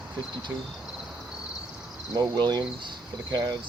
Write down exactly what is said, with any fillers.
fifty-two. Mo Williams for the Cavs.